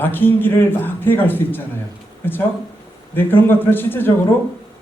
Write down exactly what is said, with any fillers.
막힌 길을 막 피해갈 수 있잖아요. 그렇죠? 네, 그런 것들은 실제적으로